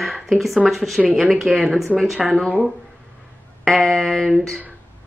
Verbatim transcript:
Thank you so much for tuning in again into my channel, and